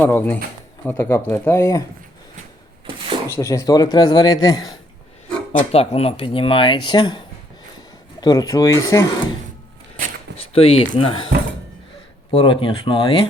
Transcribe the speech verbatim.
Ровний. Отака плита є. Ще ще столик треба зварити. Отак воно піднімається, торцується, стоїть на поворотній основі.